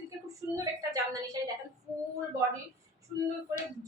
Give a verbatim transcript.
খুব সুন্দর একটা জামদানি শাড়ি, দেখেন ফুল বডি সুন্দর করে